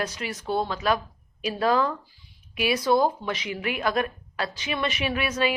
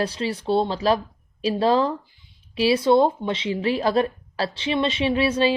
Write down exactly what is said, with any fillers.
industries को, मतलब in the case of machinery, अगर अच्छी मशीनरीज नहीं